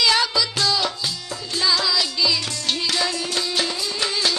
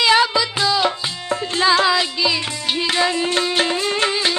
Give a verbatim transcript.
अब तो लागे हिरन।